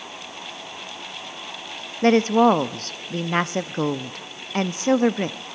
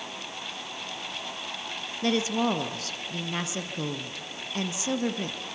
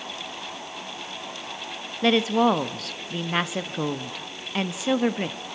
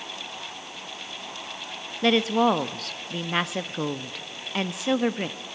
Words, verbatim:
Let its walls be massive gold and silver brick